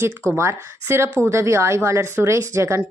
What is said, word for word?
அஜித் குமார், சிறப்பு உதவி ஆய்வாளர் சுரேஷ் ஜெகன்